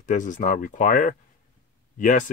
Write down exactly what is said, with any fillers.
this is not required. Yes,